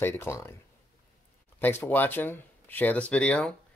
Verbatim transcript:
they decline. Thanks for watching. Share this video.